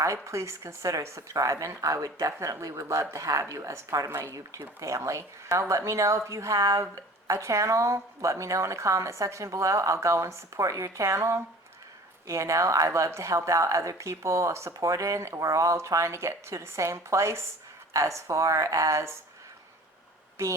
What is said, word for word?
please consider subscribing. I would definitely would love to have you as part of my YouTube family. Now, let me know if you have a channel. Let me know in the comment section below. I'll go and support your channel. You know, I love to help out other people supporting. We're all trying to get to the same place as far as